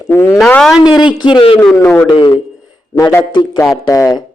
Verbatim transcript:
நான் இருக்கிறேன் உன்னோடு நடத்தி காட்ட.